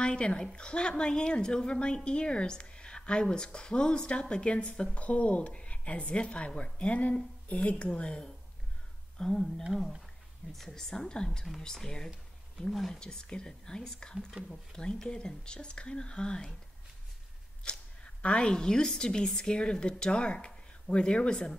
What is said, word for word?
and I'd clap my hands over my ears. I was closed up against the cold as if I were in an igloo. Oh no. And so sometimes when you're scared, you want to just get a nice comfortable blanket and just kind of hide. I used to be scared of the dark, where there was a